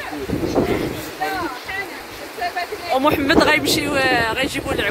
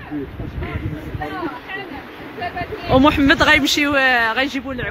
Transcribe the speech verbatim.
ومحمد غيمشيو غيجيبوا